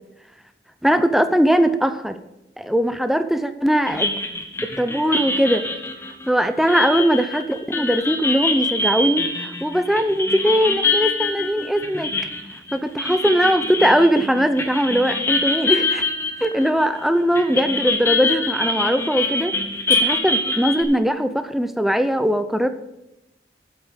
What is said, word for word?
فانا كنت اصلا جايه متاخر وما حضرتش انا الطابور وكده. فوقتها اول ما دخلت لقيت المدرسين كلهم بيشجعوني وبسالني انت فين، احنا لسه منادين اسمك. فكنت حاسه ان انا مبسوطه قوي بالحماس بتاعهم، اللي هو انتوا مين اللي هو الله بجد للدرجه دي انا معروفه وكده. كنت حاسه بنظره نجاح وفخر مش طبيعيه، وقررت